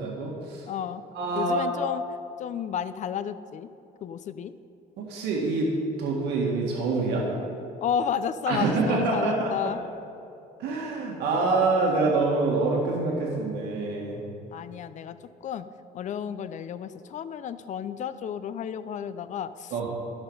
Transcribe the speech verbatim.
어, 요즘엔 좀, 좀 많이 달라졌지. 그 모습이. 혹시 이 도구의 이름이 저울이야? 어, 맞았어, 맞았어. 잘한다. 아, 내가 너무 어렵게 생각했었네. 아니야, 내가 조금 어려운 걸 내려고 해서 처음에는 전자조를 하려고 하려다가 어.